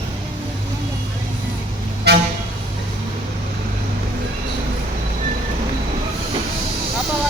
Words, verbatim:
Apa